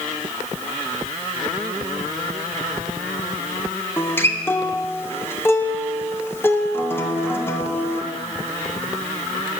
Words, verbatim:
(no speech)